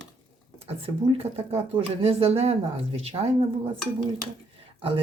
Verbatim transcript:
А цибулька така теж не зелена, а звичайна була цибулька.